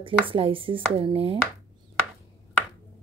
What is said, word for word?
पतले स्लाइसेस करने हैं।